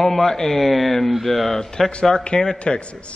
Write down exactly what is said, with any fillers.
Oklahoma and uh, Texarkana, Texas.